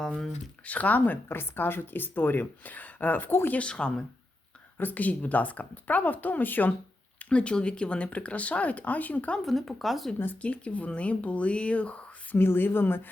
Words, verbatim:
шрами розкажуть історію. В кого є шрами? Розкажіть, будь ласка. Справа в тому, що ну, чоловіки вони прикрашають, а жінкам вони показують, наскільки вони були сміливими